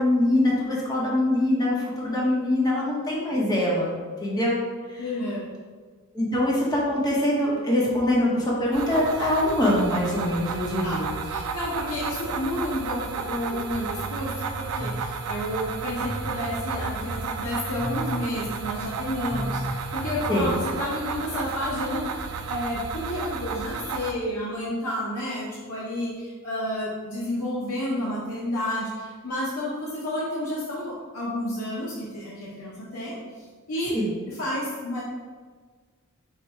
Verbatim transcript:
menina, tudo a escola da menina, o futuro da menina, ela não tem mais ela, entendeu? Então isso tá acontecendo respondendo a sua pergunta, há um ano mais ou menos hoje em dia. Não, porque isso muda um pouco o o meu discurso, porque eu pensei que pudesse a criança pudesse ter alguns meses, mas já tem anos. Porque eu falo, Sim. você tá vivendo essa fase, né, eh, porque eu já sei, a mãe tá, né, tipo ali, hã, desenvolvendo a maternidade, mas pelo que você falou, então já são alguns anos que tem que a criança tem, e Sim. faz uma